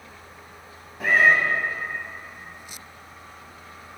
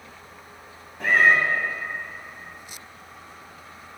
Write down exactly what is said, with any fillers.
(no speech)